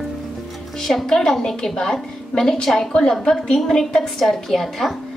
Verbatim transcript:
शक्कर डालने के बाद मैंने चाय को लगभग तीन मिनट तक स्टर किया था